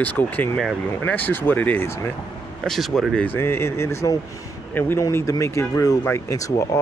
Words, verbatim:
Let's go King Mario. And that's just what it is, man. That's just what it is. And, and, and it's no, and we don't need to make it real like into a